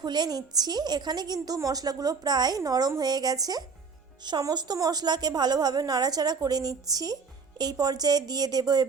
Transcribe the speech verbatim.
খুলে নিচ্ছি। এখানে কিন্তু মশলাগুলো প্রায় নরম হয়ে গেছে। সমস্ত মশলাকে ভালোভাবে নাড়াচাড়া করে নিচ্ছি। এই পর্যায়ে দিয়ে দেব